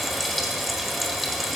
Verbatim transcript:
(no speech)